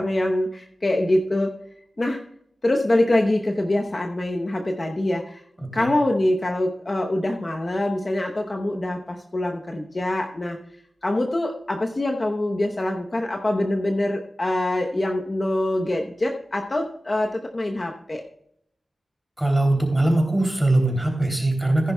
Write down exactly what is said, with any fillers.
Yang kayak gitu. Nah, terus balik lagi ke kebiasaan main HP tadi ya. Oke. Kalau nih, kalau, eee, udah malam misalnya atau kamu udah pas pulang kerja, nah kamu tuh apa sih yang kamu biasa lakukan? Apa bener-bener, eee, yang no gadget atau, eee, tetep main HP? Kalau untuk malam aku selalu main HP sih, karena kan